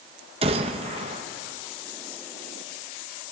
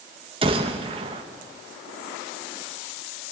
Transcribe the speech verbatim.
(no speech)